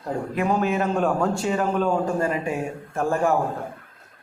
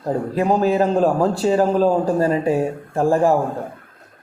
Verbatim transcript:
అడుగు. హిమం ఏ రంగులో, మంచు ఏ రంగులో ఉంటుంది అని అంటే తెల్లగా ఉంటుంది.